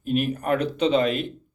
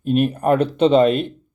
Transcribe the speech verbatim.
ഇനി അടുത്തതായി